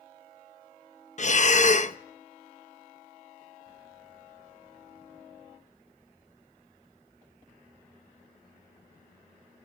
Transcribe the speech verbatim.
(no speech)